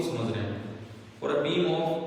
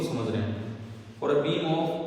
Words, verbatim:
समझ रहे हैं, और a beam of